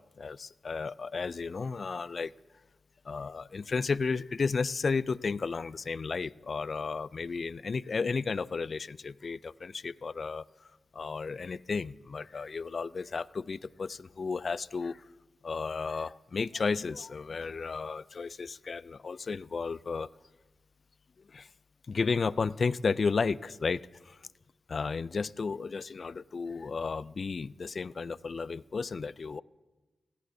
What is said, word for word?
as uh, as you know, uh, like uh, in friendship, it is, it is necessary to think along the same life, or uh, maybe in any any kind of a relationship, be it a friendship or a, or anything. But uh, you will always have to be the person who has to uh, make choices, uh, where uh, choices can also involve uh, giving up on things that you like, right? Uh, and just to just in order to uh, be the same kind of a loving person that you